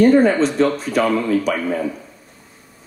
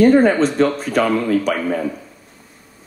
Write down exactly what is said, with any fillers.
The internet was built predominantly by men.